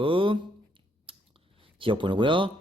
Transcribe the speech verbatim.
기억 보내고요.